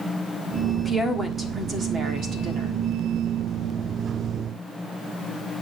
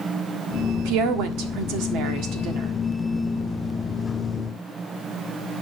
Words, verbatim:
Pierre went to Princess Mary's to dinner.